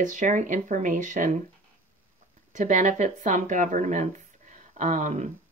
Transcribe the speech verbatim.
is sharing information to benefit some governments, um,